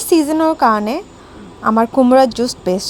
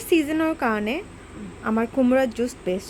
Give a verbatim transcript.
সিজনের কারণে আমার কুমড়ার জুস বেস্ট।